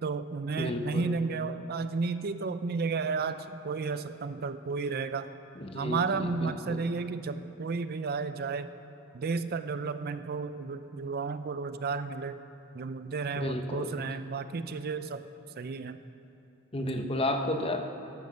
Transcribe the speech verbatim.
तो उन्हें नहीं बिल्कुल। देंगे। और राजनीति तो अपनी जगह है, आज कोई है सत्ता में, कल कोई रहेगा। जी हमारा जी मकसद बिल्कुल। यही है कि जब कोई भी आए जाए, देश का डेवलपमेंट हो, यु- युवाओं को रोजगार मिले, जो मुद्दे रहें वो बिल्कुल ठोस रहें, बाकी चीजें सब सही हैं। बिल्कुल आपको क्या